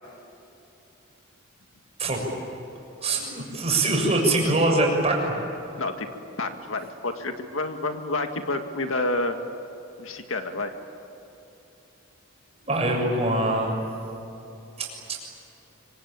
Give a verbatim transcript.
Se os outros cinco dólares é de taco. Não, tipo, tacos, vai. Podes, tipo, vamos, vamos lá aqui para comida mexicana, vai. Pá, eu vou com a...